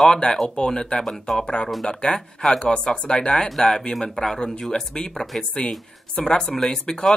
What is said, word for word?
ได้ Oppo នៅតែបន្តប្រើរុន .K ហើយក៏សោកស្ដាយដែរដែលវាមិនប្រើរុន ยู เอส บี ប្រភេទ C សម្រាប់សំឡេង speaker